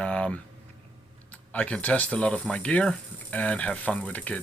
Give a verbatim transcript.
Um, I can test a lot of my gear and have fun with the kit.